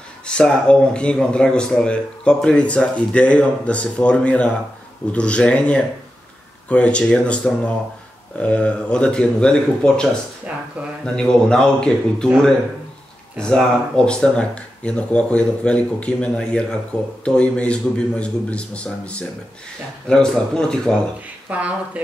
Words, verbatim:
sa ovom knjigom Dragoslave Koprivica, idejom da se formira udruženje koje će jednostavno odati jednu veliku počast na nivou nauke, kulture, za opstanak jednog ovako jednog velikog imena, jer ako to ime izgubimo, izgubili smo sami sebe. Dragoslava, puno ti hvala. Hvala te.